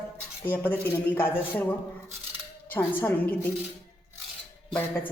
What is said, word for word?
तर या पद्धतीने मी गाजर सर्व छान सालून घेते. बटाट्याचं